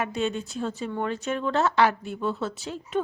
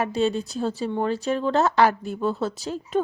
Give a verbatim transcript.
আর দিয়ে দিচ্ছি হচ্ছে মরিচের গুঁড়া আর দিব হচ্ছে একটু